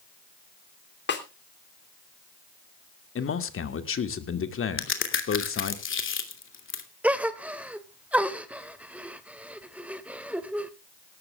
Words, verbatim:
In Moscow, a truce had been declared. Both sides...